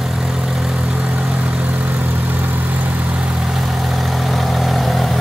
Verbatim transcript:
(no speech)